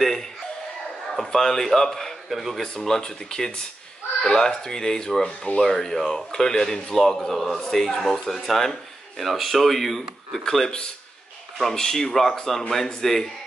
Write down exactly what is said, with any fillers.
I'm finally up, gonna go get some lunch with the kids. The last three days were a blur, yo. Clearly I didn't vlog because I was on stage most of the time. And I'll show you the clips from She Rocks on Wednesday.